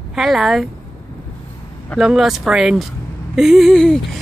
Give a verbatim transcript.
Hello, long lost friend.